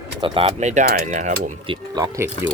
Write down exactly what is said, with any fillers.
สตาร์ทไม่ได้นะครับผมติดล็อกเทคอยู่